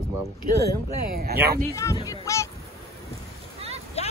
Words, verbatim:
Mama. Good, I'm glad. I need to get wet. Y'all